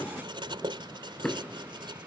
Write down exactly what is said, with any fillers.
(no speech)